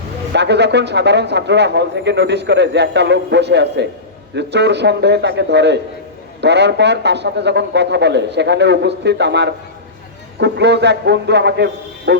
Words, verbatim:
তাকে যখন সাধারণ ছাত্ররা হল থেকে নোটিশ করে যে একটা লোক বসে আছে, যে চোর সন্দেহে তাকে ধরে, ধরার পর তার সাথে যখন কথা বলে, সেখানে উপস্থিত আমার খুব ক্লোজ এক বন্ধু আমাকে